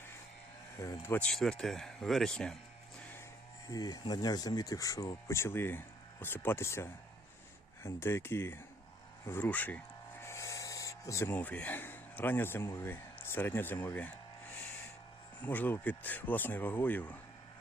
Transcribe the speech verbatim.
двадцять четверте вересня і на днях замітив, що почали осипатися деякі груші зимові, ранньозимові, середньозимові. Можливо, під власною вагою